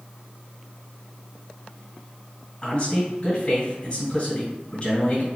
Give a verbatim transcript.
Honesty, good faith, and simplicity were generally